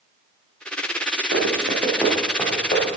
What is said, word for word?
(no speech)